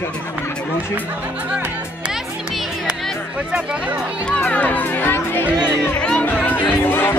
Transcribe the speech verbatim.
Nice to meet you. Nice to meet you. What's up, brother?